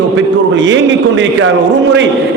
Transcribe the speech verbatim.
பெற்றோர்கள் ஏங்கிக் கொண்டிருக்கிறார்கள். ஒருமுறை